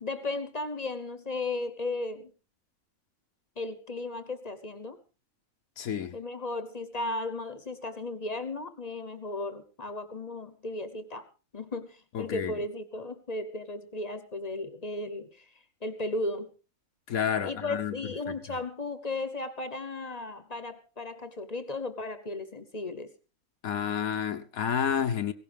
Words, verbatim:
Depende también, no sé, eh, el clima que esté haciendo. Es Sí, mejor si estás, mo- si estás en invierno, eh, mejor agua como tibiecita, ok, porque pobrecito, te, te resfrías pues el, el, el peludo. claro, Y pues ah, y un perfecto. champú que sea para, para, para cachorritos o para pieles sensibles. Ah, ah, genial.